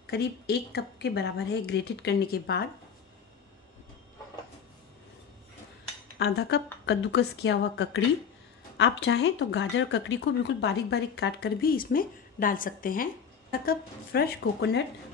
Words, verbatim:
करीब एक कप के बराबर है। ग्रेटेड करने के बाद आधा कप कद्दूकस किया हुआ ककड़ी, आप चाहें तो गाजर ककड़ी को बिल्कुल बारीक बारीक काट कर भी इसमें डाल सकते हैं। आधा कप फ्रेश कोकोनट,